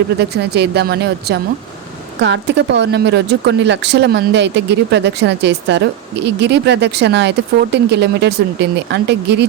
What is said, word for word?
ప్రదక్షిణ చేద్దామని వచ్చాము. కార్తీక పౌర్ణమి రోజు కొన్ని లక్షల మంది అయితే గిరి ప్రదక్షిణ చేస్తారు. ఈ గిరి ప్రదక్షిణ అయితే ఫోర్టీన్ కిలోమీటర్స్ ఉంటుంది. అంటే గిరి